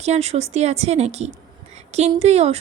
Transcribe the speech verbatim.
কি আর স্বস্তি আছে নাকি? কিন্তু এই